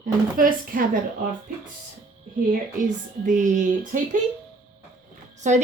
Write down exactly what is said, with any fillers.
And the first card that I've picked here is the teepee.